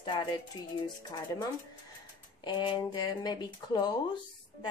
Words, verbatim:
started to use cardamom and uh, maybe cloves.